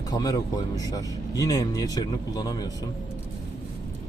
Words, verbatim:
Kamera koymuşlar. Yine emniyet şeridini kullanamıyorsun.